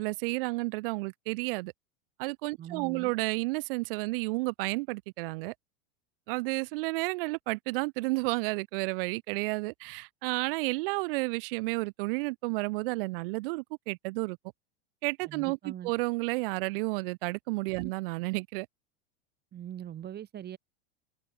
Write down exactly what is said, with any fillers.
செய்றாங்கன்றது அவங்களுக்கு தெரியாது. அது கொஞ்சம் ஆமாங்க. அவங்களோட இன்னசென்ஸ வந்து இவங்க பயன்படுத்திக்கிறாங்க. அது சில நேரங்கள்ல பட்டு தான் திருந்துவாங்க. அதுக்கு வேற வழி கிடையாது. அ ஆனா எல்லா ஒரு விஷயமே ஒரு தொழில்நுட்பம் வரும்போது அதில நல்லதும் இருக்கும், கெட்டதும் இருக்கும். கெட்டத நோக்கி கண்டிப்பாங்க. போறவங்கள யாராலயும் அத தடுக்க முடியாதுன்னு தான் நான் நினைக்கிறேன். ம். ரொம்பவே சரியா